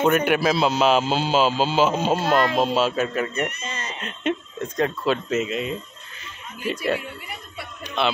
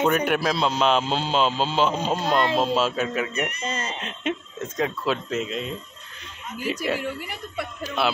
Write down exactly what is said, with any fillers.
पूरे ट्रिप में मम्मा मम्मा मम्मा मम्मा मम्मा कर करके इसका खुद पे गए। ठीक है।